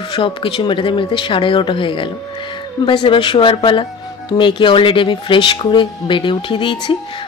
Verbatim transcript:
সব কিছু মেটাতে মেটাতে সাড়ে এগারোটা হয়ে গেল। ব্যাস এবার শোয়ার পালা। মেয়েকে অলরেডি আমি ফ্রেশ করে বেডে উঠিয়ে দিয়েছি